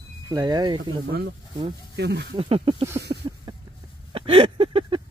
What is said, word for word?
La llave. ¿Está quemando? ¿Mm?